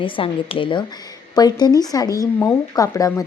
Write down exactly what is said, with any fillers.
सांगितलेलं पैठणी साडी मऊ कापडामध्ये